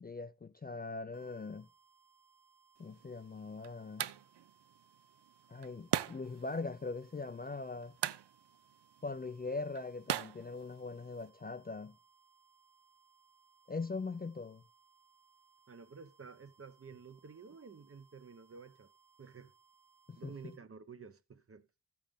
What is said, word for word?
llegué a escuchar, ¿cómo se llamaba? Ay, Luis Vargas creo que se llamaba, Juan Luis Guerra, que también tiene algunas buenas de bachata. Eso es más que todo. Ah, no, pero está, estás bien nutrido en, en términos de bachata. Dominicano orgulloso.